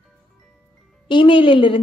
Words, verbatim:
இமெயிலில் இருந்து